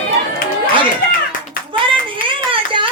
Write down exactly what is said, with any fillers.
आगे। वरन हे राजा